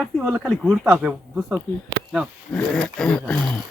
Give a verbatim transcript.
বলে খালি ঘুরতে আছে বুঝছো কি নাও